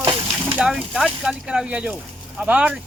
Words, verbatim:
લાવી તાત્કાલિક કરાવી લેજો. આભાર.